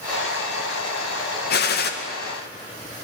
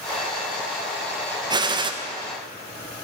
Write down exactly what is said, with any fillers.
(no speech)